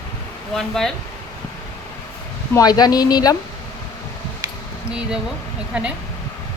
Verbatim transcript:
one bowel ময়দা নিয়ে নিলাম, দিয়ে দেবো এখানে